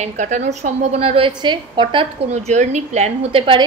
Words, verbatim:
কাটানোর সম্ভাবনা রয়েছে। হঠাৎ কোনো জার্নি প্ল্যান হতে পারে।